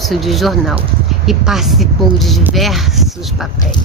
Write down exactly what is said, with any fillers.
de jornal e participou de diversos papéis.